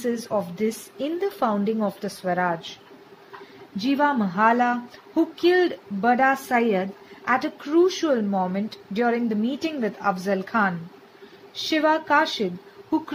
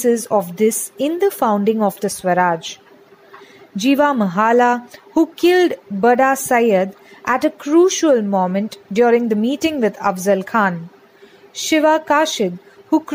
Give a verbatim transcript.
of this in the founding of the Swaraj. Jiva Mahala, who killed Bada Sayyid at a crucial moment during the meeting with Afzal Khan. Shiva Kashid,